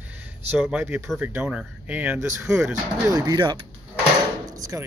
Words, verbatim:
So it might be a perfect donor. And this hood is really beat up. It's got a